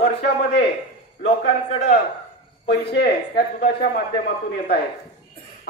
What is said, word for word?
वर्षामध्ये लोकांकडे पैसे त्या दुधाच्या माध्यमातून येत आहेत।